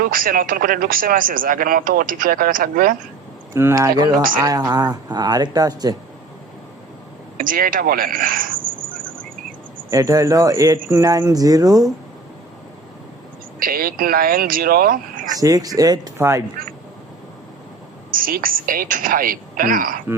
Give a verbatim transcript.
ঢুকছে, নতুন করে ঢুকছে মেসেজ, আগের মতো ওটিপি আকারে থাকবে না? আগের আরেকটা আসছে। জি এটা বলেন। এটা হলো eight nine zero eight nine zero six eight five six eight five, তাই না?